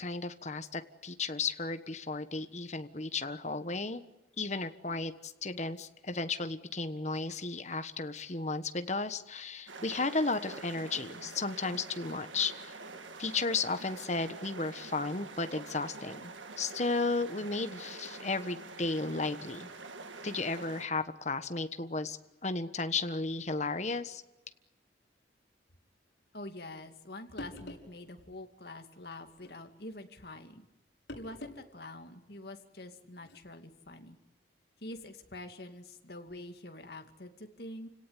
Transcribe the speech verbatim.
kind of class that teachers heard before they even reached our hallway. Even our quiet students eventually became noisy after a few months with us. We had a lot of energy, sometimes too much. Teachers often said we were fun but exhausting. Still, we made f- every day lively. Did you ever have a classmate who was unintentionally hilarious? Oh, yes, one classmate made the whole class laugh without even trying. He wasn't a clown, he was just naturally funny. His expressions, the way he reacted to things,